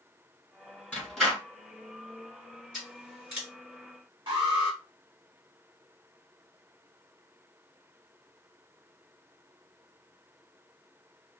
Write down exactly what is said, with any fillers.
(no speech)